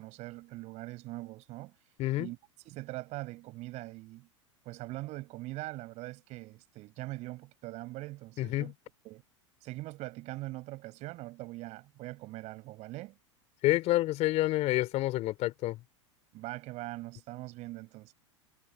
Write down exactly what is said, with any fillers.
conocer lugares nuevos, ¿no? Ujú. Y si se trata de comida y pues hablando de comida, la verdad es que este, ya me dio un poquito de hambre, entonces yo Ujú. creo que seguimos platicando en otra ocasión. Ahorita voy a, voy a comer algo, ¿vale? Sí, claro que sí, Johnny, ahí estamos en contacto. Va que va, nos estamos viendo entonces.